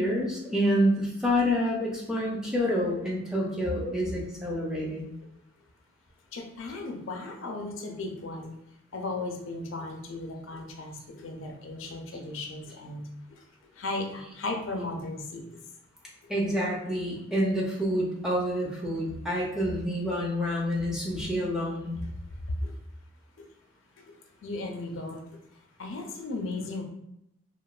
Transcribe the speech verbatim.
years, and the thought of exploring Kyoto and Tokyo is exhilarating. Japan, wow, that's a big one. I've always been drawn to the contrast between their ancient traditions and high, hypermodern cities. Exactly, and the food, oh, the food. I could live on ramen and sushi alone. You and me both. I had some amazing